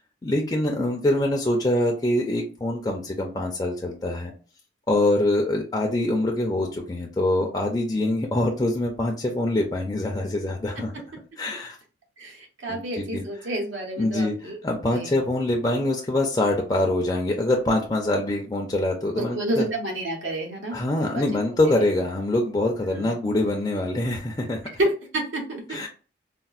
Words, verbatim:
लेकिन अ, फिर मैंने सोचा कि एक फ़ोन कम से कम पाँच साल चलता है और अ, आधी उम्र के हो चुके हैं, तो आधी जिएँगे और तो उसमें पाँच छह फ़ोन ले पाएँगे ज़्यादा से ज़्यादा। काफ़ी अच्छी क्योंकि सोच है इस बारे में तो जी आपकी। अ, पाँच छह जी। फ़ोन ले पाएँगे, उसके बाद साठ पार हो जाएँगे। अगर पाँच पाँच साल भी एक फ़ोन चला तो, तो मैंने उसके बाद हो कहा सकता है मन ही ना करे, है ना? हाँ, नहीं मन बातचीत तो करने का। करेगा, हम लोग बहुत हाँ। खतरनाक बूढ़े बनने वाले हैं।